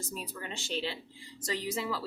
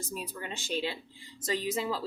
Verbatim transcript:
just means we're going to shade it. So using what we